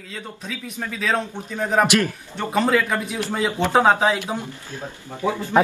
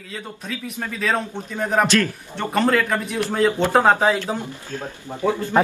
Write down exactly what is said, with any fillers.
ये तो three piece में भी दे रहा हूँ कुर्ती में, अगर आप जो कम रेट का भी चाहिए उसमें ये कॉटन आता है एकदम, और उसमें